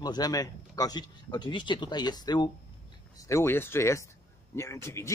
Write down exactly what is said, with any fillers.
możemy kosić. Oczywiście tutaj jest z tyłu, z tyłu jeszcze jest, nie wiem czy widzicie.